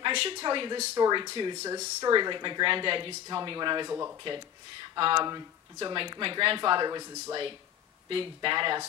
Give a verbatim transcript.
I should tell you this story too. So this story like my granddad used to tell me when I was a little kid. Um, so my, my grandfather was this like big badass